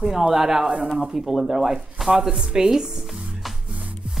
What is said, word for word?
Clean all that out. I don't know how people live their life. Closet space.